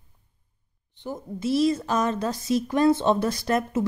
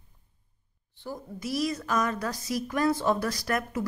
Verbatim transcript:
So these are the sequence of the step to be